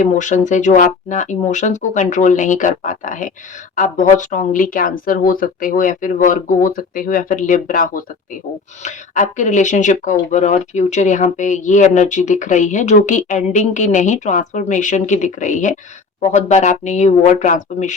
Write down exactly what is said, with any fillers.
Emotions है, जो अपना इमोशंस को कंट्रोल नहीं कर पाता है। आप बहुत स्ट्रांगली कैंसर हो सकते हो, या फिर वर्गो हो सकते हो, या फिर लिब्रा हो सकते हो। आपके रिलेशनशिप का ओवरऑल फ्यूचर यहाँ पे ये एनर्जी दिख रही है, जो कि एंडिंग की नहीं ट्रांसफॉर्मेशन की दिख रही है। बहुत बार आपने ये वर्ड ट्रांसफॉर्मेशन